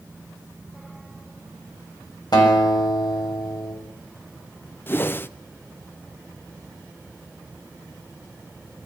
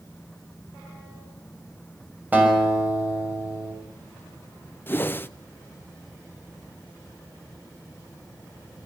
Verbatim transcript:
(no speech)